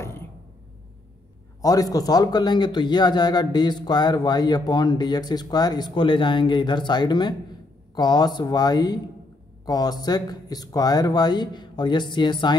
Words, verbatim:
और इसको सॉल्व कर लेंगे तो ये आ जाएगा D square Y upon D x square. इसको ले जाएंगे इधर साइड में, cos Y cosec square Y, और ये साइन